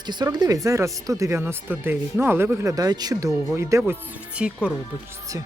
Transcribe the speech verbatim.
сорок дев'ять, зараз сто дев'яносто дев'ять. Ну, але виглядає чудово. Іде ось в цій коробочці.